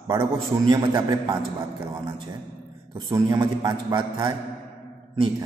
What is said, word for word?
બાળકો શૂન્યમાંથી આપણે પાંચ બાદ કરવાના છે, તો શૂન્યમાંથી પાંચ બાદ થાય નહીં થાય?